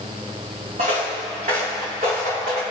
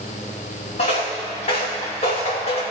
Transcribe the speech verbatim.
(no speech)